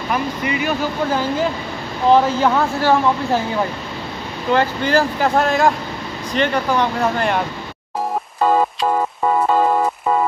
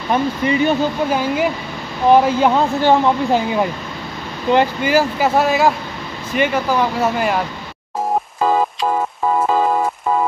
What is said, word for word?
हम सीढ़ियों से ऊपर जाएंगे और यहाँ से जो हम वापस आएंगे भाई। तो एक्सपीरियंस कैसा रहेगा शेयर करता हूँ आपके साथ में यार।